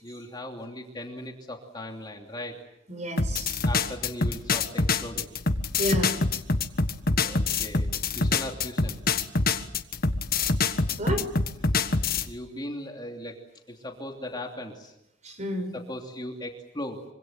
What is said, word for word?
you will have only ten minutes of timeline, right? Yes. After then you will start exploding. Yeah. Okay, fusion or fusion. What? You been uh, like, if suppose that happens, Hmm. suppose you explode,